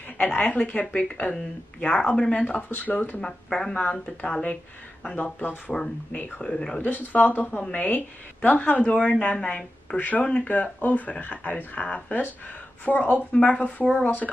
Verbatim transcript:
En eigenlijk heb ik een jaarabonnement afgesloten. Maar per maand betaal ik aan dat platform negen euro. Dus het valt toch wel mee. Dan gaan we door naar mijn persoonlijke overige uitgaves. Voor openbaar vervoer was ik